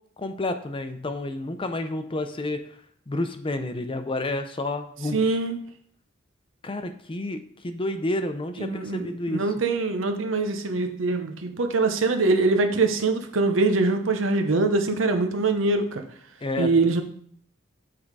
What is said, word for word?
completo, né? Então ele nunca mais voltou a ser Bruce Banner, ele agora é só Hulk. Sim. Cara, que, que doideira, eu não tinha percebido isso. Não tem, não tem mais esse meio termo. Que, pô, aquela cena dele, ele vai crescendo, ficando verde, as roupas rasgando, assim, cara, é muito maneiro, cara. É. E ele já